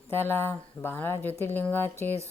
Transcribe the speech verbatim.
त्याला बारा ज्योतिर्लिंगाचे